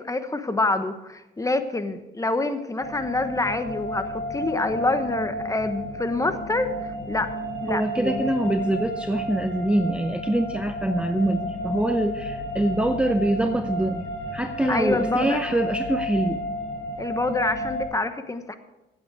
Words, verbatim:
هيدخل في بعضه. لكن لو انت مثلا نازله عادي وهتحطي لي ايلاينر في الماستر، لا لا هو كده كده ما بيتظبطش واحنا نازلين، يعني اكيد انت عارفه المعلومه دي. فهو البودر بيظبط الدنيا حتى لو أيوة ساح بيبقى شكله حلو. البودر عشان بتعرفي تمسحي